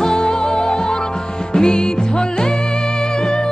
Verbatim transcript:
מתהולל